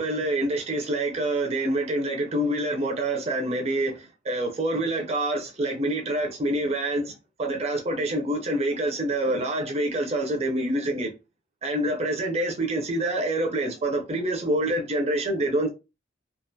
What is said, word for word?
industries like uh, they invented like a two-wheeler motors and maybe uh, four-wheeler cars like mini trucks, mini vans for the transportation goods and vehicles. In the large vehicles also they be using it. And the present days we can see the aeroplanes. For the previous older generation they don't